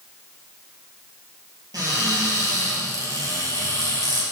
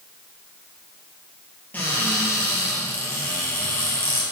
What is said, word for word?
(no speech)